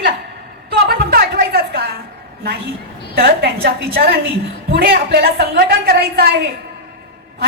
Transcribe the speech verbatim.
तो आपण फक्त आठवायचाच का नाही, तर त्यांच्या विचारांनी पुढे आपल्याला संघटन करायचं आहे.